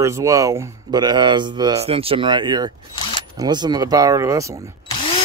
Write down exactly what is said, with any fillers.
as well, but it has the extension right here. And listen to the power to this one.